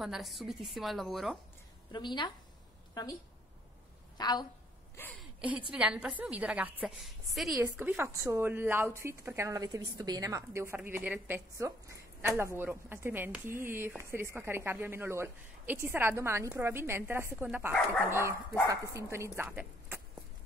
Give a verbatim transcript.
andare subitissimo al lavoro. Romina? Romy? Ciao! E ci vediamo nel prossimo video, ragazze. Se riesco vi faccio l'outfit perché non l'avete visto bene, ma devo farvi vedere il pezzo al lavoro, altrimenti se riesco a caricarvi almeno l'haul. E ci sarà domani probabilmente la seconda parte, quindi restate sintonizzate.